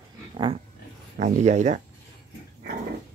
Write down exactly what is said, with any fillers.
Đó, là như vậy đó.